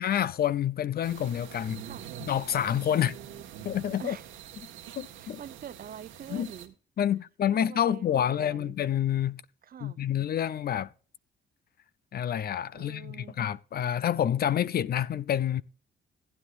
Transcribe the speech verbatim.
ห้าคนเป็นเพื่อนกลุ่มเดียวกันโอ้โหตอบสามคน มันเกิดอะไรขึ้นมันมันไม่เข้าหัวเลยมันเป็นมันเป็นค่ะเรื่องแบบอะไรอะเอเรื่องเกี่ยวอกับเอ่อถ้าผมจำไม่ผิดนะมันเป็น